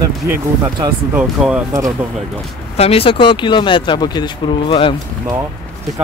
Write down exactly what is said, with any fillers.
biegu na czas dookoła Narodowego. Tam jest około kilometra, bo kiedyś próbowałem. No.